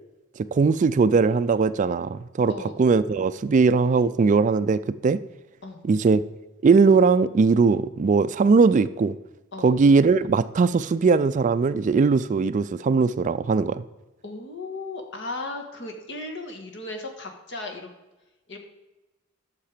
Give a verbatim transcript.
이제 공수 교대를 한다고 했잖아. 서로 어, 바꾸면서 수비랑 하고 공격을 하는데 그때 어, 이제 일 루랑 이 루, 뭐 삼 루도 있고 어. 거기를 맡아서 수비하는 사람을 이제 일 루수, 이 루수, 삼 루수라고 하는 거야. 오, 아, 그 일 루, 이 루에서 각자 이렇게,